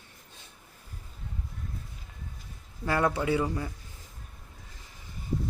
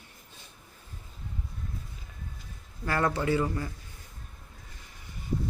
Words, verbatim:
மேலே படி ரூமு.